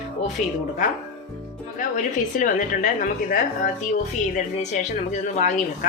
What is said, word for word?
Of ചെയ്ത് കൊടുക്കാം. നമുക്ക് ഒരു ഫിസിൽ വന്നിട്ടുണ്ട്. നമുക്കിത് തീ ഓഫ് ചെയ്തെടുത്തതിന് ശേഷം നമുക്കിതൊന്ന് വാങ്ങി വെക്കാം.